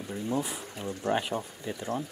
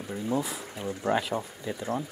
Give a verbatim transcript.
remove, I will brush off later on.